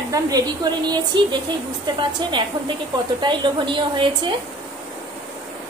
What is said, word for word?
একদম রেডি করে নিয়েছি, দেখেই বুঝতে পারছেন এখন থেকে কতটাই লোভনীয় হয়েছে।